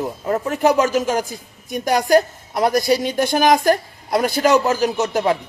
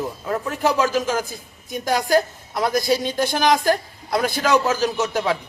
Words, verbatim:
আমরা পরীক্ষাও বর্জন করার চিন্তা আছে, আমাদের সেই নির্দেশনা আছে, আমরা সেটাও বর্জন করতে পারি।